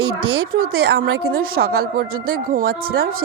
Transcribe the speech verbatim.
এই ডে টুতে আমরা কিন্তু সকাল পর্যন্ত ঘুমাচ্ছিলাম।